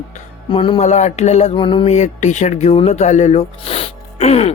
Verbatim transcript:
म्हणून मला वाटलेलंच, म्हणून मी एक टी शर्ट घेऊनच आलेलो.